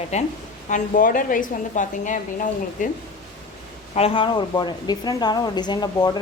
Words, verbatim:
Pattern. And border wise வந்து பார்த்திங்க அப்படின்னா உங்களுக்கு அழகான ஒரு பார்டர், டிஃப்ரெண்ட்டான ஒரு டிசைனில் பார்டர்